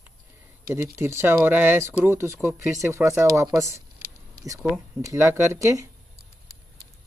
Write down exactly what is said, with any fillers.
यदि तिरछा हो रहा है स्क्रू तो उसको फिर से थोड़ा सा वापस इसको ढीला करके